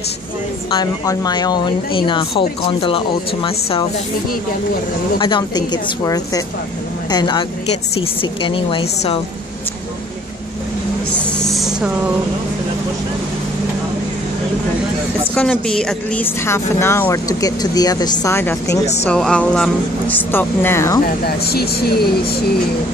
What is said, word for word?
I'm on my own in a whole gondola all to myself. I don't think it's worth it, and I get seasick anyway, so so it's gonna be at least half an hour to get to the other side, I think, so I'll um stop now.